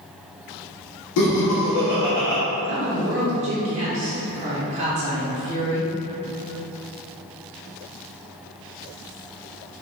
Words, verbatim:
How in the world did you guess? cried Kotzai in fury.